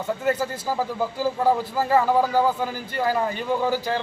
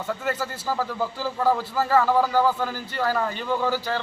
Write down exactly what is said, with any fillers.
సత్యదీక్ష తీసుకున్న ప్రతి భక్తులకు కూడా ఉచితంగా అన్నవరం దేవస్థానం నుంచి ఆయన ఈవో గారు చైర్మన్